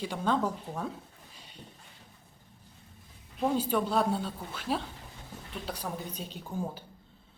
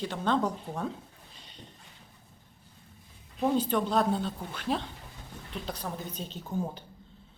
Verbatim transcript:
Там на балкон. Повністю обладнана кухня. Тут так само, дивіться, який комод.